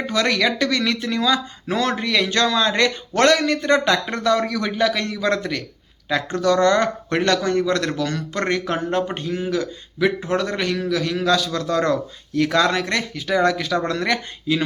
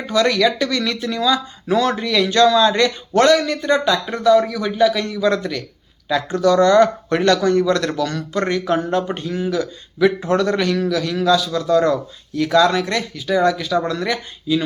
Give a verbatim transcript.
ಹೊರಗೆ ಎಟ್ಟು ಬಿ ನಿಂತು ನೀವು ನೋಡ್ರಿ, ಎಂಜಾಯ್ ಮಾಡ್ರಿ. ಒಳಗೆ ನಿಂತ್ರ ಟ್ರ್ಯಾಕ್ಟರ್ದವ್ರಿಗೆ ಹೊಡ್ಲಾಕ ಅಂಜಿಗೆ ಬರತ್ತೆ ರೀ, ಟ್ರ್ಯಾಕ್ಟರ್ದವ್ರ ಹೊಡಿಲಾಕ ಅಂಜಿಗೆ ಬರತ್ತೆ ರೀ. ಬಂಪರ್ ರೀ ಕಂಡಪಟ್ಟು ಹಿಂಗೆ ಬಿಟ್ಟು ಹೊಡೆದ್ರಲ್ಲಿ ಹಿಂಗೆ ಹಿಂಗೆ ಆಶೆ ಬರ್ತಾವ್ರಿ ಅವು. ಈ ಕಾರಣಕ್ಕೆ ರೀ ಇಷ್ಟ ಹೇಳಕ್ಕೆ ಇಷ್ಟಪಡಂದ್ರಿ. ಇನ್ನು